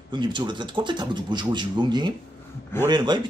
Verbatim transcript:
형님 저거 껍질 다 묻고 보시고 지금 형님 뭐라는 거야?